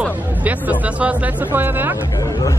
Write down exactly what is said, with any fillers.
Jetzt ist das war das letzte Feuerwerk.